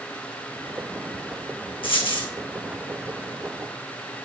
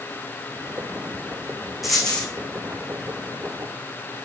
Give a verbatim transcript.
(no speech)